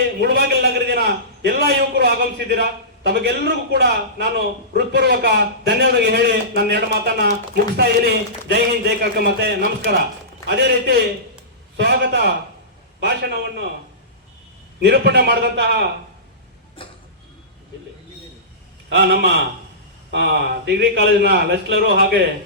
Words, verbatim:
ಮುಳಬಾಗಿಲು ನಗರದಿನ ಎಲ್ಲಾ ಯುವಕರು ಆಗಮಿಸಿದ್ದೀರಾ. ತಮಗೆಲ್ಲರಿಗೂ ಕೂಡ ನಾನು ಹೃತ್ಪೂರ್ವಕ ಧನ್ಯವಾದ ಹೇಳಿ ನನ್ನ ಎರಡು ಮಾತನ್ನ ಮುಗಿಸ್ತಾ ಇದ್ದೀನಿ. ಜೈ ಹಿಂದ್, ಜೈ ಕರ್ಕ, ಮತ್ತೆ ನಮಸ್ಕಾರ. ಅದೇ ರೀತಿ ಸ್ವಾಗತ ಭಾಷಣವನ್ನು ನಿರೂಪಣೆ ಮಾಡಿದಂತಹ ನಮ್ಮ ಡಿಗ್ರಿ ಕಾಲೇಜಿನ ಲೆಕ್ಚರರು ಹಾಗೆ